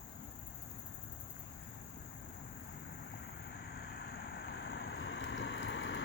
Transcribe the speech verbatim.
(no speech)